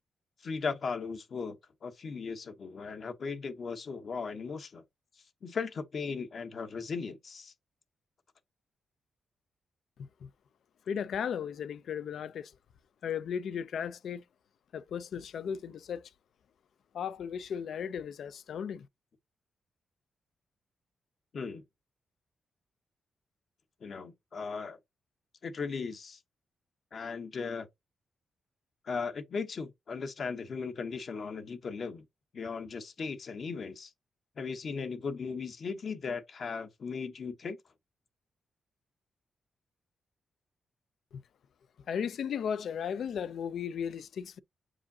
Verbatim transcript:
Frida Kahlo's work a few years ago, and her painting was so raw and emotional. You felt her pain and her resilience. Frida Kahlo is an incredible artist. Her ability to translate her personal struggles into such powerful visual narrative is astounding. Hmm. You know, uh, it really is. And uh, uh, it makes you understand the human condition on a deeper level, beyond just states and events. Have you seen any good movies lately that have made you think? I recently watched Arrival. That movie really sticks with me.